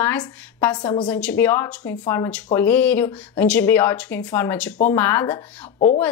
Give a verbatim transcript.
passamos antibiótico em forma de colírio, antibiótico em forma de pomada, ou